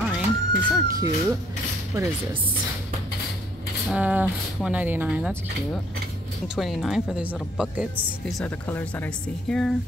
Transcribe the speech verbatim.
Fine. These are cute. What is this? Uh, one ninety-nine. That's cute. twenty-nine for these little buckets. These are the colors that I see here.